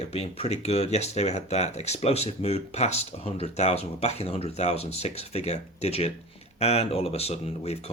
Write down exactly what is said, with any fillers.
have been pretty good. Yesterday we had that explosive move past one hundred thousand. We're back in the one hundred thousand, six figure digit, and all of a sudden we've come